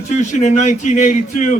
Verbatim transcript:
Constitution in nineteen eighty-two